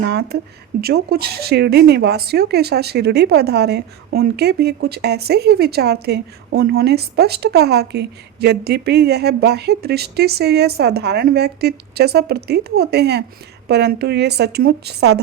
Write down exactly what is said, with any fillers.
नाथ जो कुछ शिरडी निवासियों के साथ शिरडी पधारे उनके भी कुछ ऐसे ही विचार थे। उन्होंने स्पष्ट कहा कि यद्यपि यह बाह्य दृष्टि से यह साधारण व्यक्ति जैसा प्रतीत होते हैं, परंतु ये सचमुच साधारण